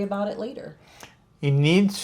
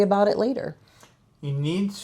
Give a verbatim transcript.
about it later. You need